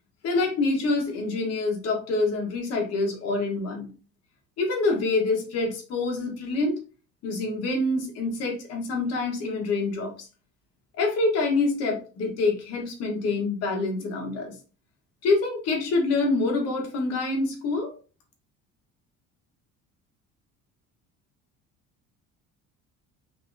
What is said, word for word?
They're like nature's engineers, doctors, and recyclers all in one. Even the way they spread spores is brilliant, using winds, insects, and sometimes even raindrops. Every tiny step they take helps maintain balance around us. Do you think kids should learn more about fungi in school?